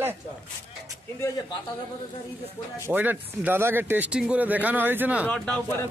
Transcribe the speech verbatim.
ওইটা দাদাকে টেস্টিং করে দেখানো হয়েছে না।